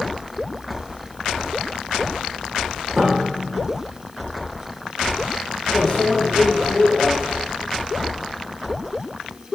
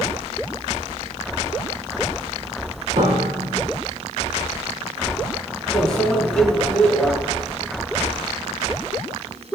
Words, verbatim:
Someone didn't do it.